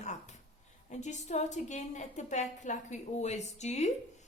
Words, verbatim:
up. And you start again at the back like we always do.